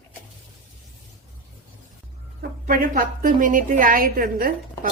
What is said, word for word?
അപ്പോഴും പത്ത് മിനിറ്റ് ആയിട്ടുണ്ട്.